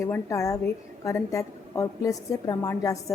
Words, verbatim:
सेवन टाळावे, कारण त्यात ऑर्गेल्सचे प्रमाण जास्त